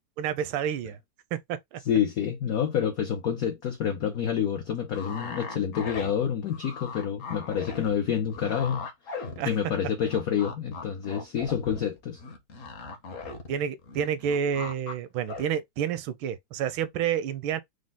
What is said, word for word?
una pesadilla. Sí, sí, no, pero pues son conceptos. Por ejemplo, a mi Haliburton me parece un excelente jugador, un buen chico, pero me parece que no defiende un carajo y me parece pecho frío. Entonces, sí, son conceptos. Tiene, tiene que, bueno, tiene, tiene su qué. O sea, siempre Indiana